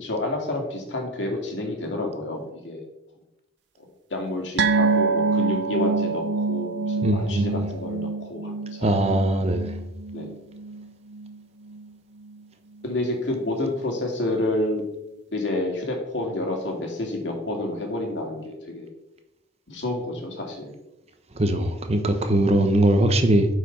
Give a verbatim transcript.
저 안락사랑 비슷한 궤로 진행이 되더라고요. 이게 약물 주입하고 뭐 근육 이완제 넣고 무슨 음. 마취제 같은 걸 넣고 하면서. 아, 네네. 네. 근데 이제 그 모든 프로세스를 이제 휴대폰 열어서 메시지 몇 번으로 해버린다는 게 되게 무서운 거죠, 사실. 그죠. 그러니까 그런 걸 확실히